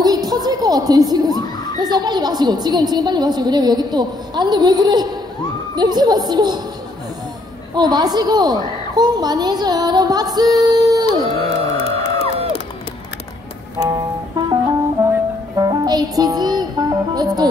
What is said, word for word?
목이 터질 것 같아 이 친구들. 그래서 빨리 마시고 지금 지금 빨리 마시고. 왜냐면 여기 또 안돼 왜 그래 냄새 맡으면 어 마시고 호응 많이 해줘요. 여러분 박수. 에이 치즈 렛츠고.